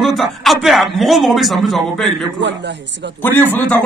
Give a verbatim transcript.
Photo ta a bɛɛ mɔgɔ mɔgɔ bɛ san bi saba o bɛɛ de bɛ kula ko ni ye photo ta